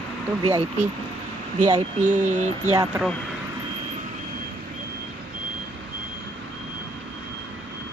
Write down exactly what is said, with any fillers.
Ito, V I P. V I P Teatro.